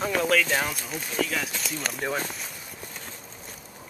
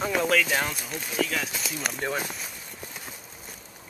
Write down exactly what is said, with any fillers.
I'm going to lay down so hopefully you guys can see what I'm doing.